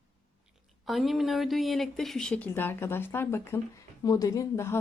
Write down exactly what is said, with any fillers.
Annemin ördüğü yelek de şu şekilde arkadaşlar. Bakın modelin daha